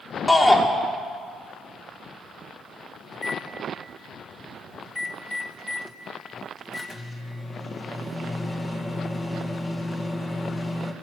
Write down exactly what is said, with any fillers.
(no speech)